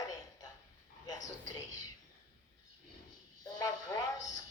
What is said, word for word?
quarenta, verso três. Uma voz